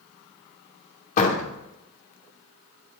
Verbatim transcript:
(no speech)